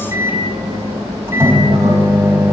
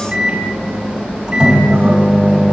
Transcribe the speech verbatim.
(no speech)